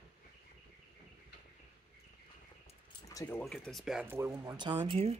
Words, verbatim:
Take a look at this bad boy one more time here.